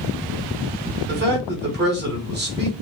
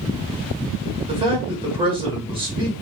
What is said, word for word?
The fact that the president was speaking